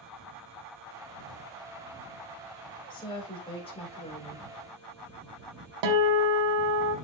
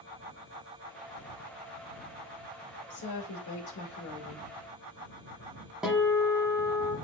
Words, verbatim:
Serve with baked macaroni.